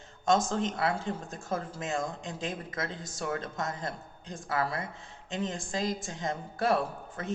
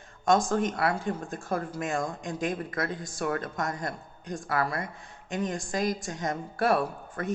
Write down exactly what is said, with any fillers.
Also he armed him with a coat of mail, and David girded his sword upon him, his armor, and he essayed to him, Go, for he